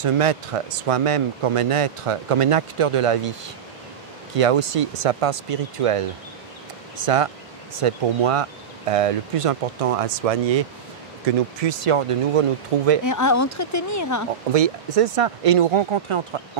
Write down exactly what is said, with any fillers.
Se mettre soi-même comme un être, comme un acteur de la vie, qui a aussi sa part spirituelle, ça c'est pour moi euh, le plus important à soigner, que nous puissions de nouveau nous trouver... Et à entretenir. Oui, c'est ça, et nous rencontrer entre,